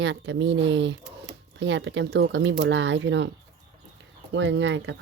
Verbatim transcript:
ญาติก็มีแน่พยาธิประจำตัวก็มีบ่หลายพี่น้องว่าง่ายๆกับ